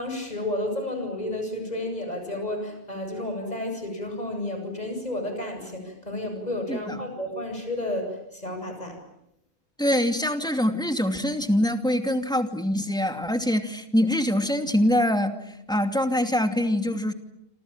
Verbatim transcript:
当时我都这么努力的去追你了，结果呃，就是我们在一起之后，你也不珍惜我的感情，可能也不会有这样患得患失的想法在。对，像这种日久生情的会更靠谱一些，而且你日久生情的啊、状态下，可以就是